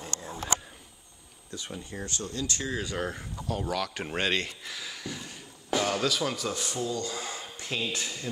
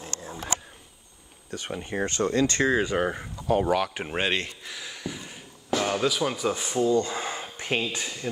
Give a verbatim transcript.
and this one here. So interiors are all rocked and ready. Uh, this one's a full paint